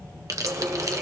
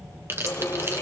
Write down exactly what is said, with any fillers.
(no speech)